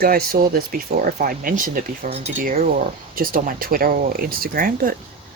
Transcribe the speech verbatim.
guys saw this before, if I mentioned it before in video or just on my Twitter or Instagram, but